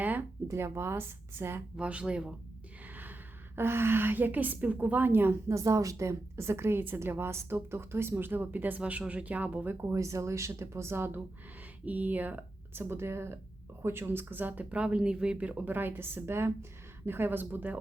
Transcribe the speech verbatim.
Для вас це важливо. Якесь спілкування назавжди закриється для вас. Тобто хтось, можливо, піде з вашого життя, або ви когось залишите позаду. І це буде, хочу вам сказати, правильний вибір. Обирайте себе. Нехай вас буде